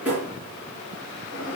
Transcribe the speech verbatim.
(no speech)